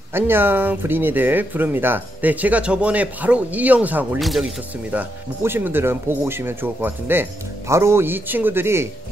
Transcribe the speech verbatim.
안녕 브리니들 부릅니다. 네, 제가 저번에 바로 이 영상 올린 적이 있었습니다. 못 보신 분들은 보고 오시면 좋을 것 같은데, 바로 이 친구들이